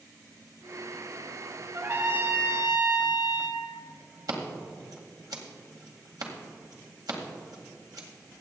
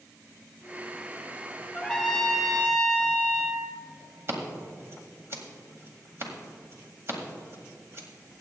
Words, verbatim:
(no speech)